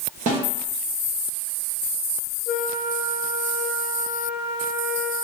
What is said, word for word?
(no speech)